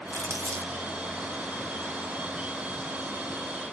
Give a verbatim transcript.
(no speech)